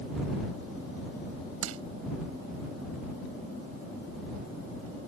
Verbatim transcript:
(no speech)